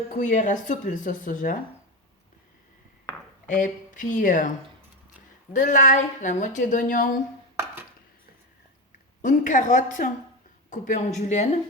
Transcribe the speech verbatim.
cuillère à soupe de sauce soja. Et puis euh, de l'ail, la moitié d'oignon, une carotte coupée en julienne,